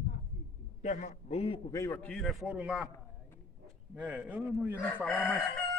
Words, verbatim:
Pernambuco veio aqui, né? Foram lá, né? Eu não ia nem falar, mas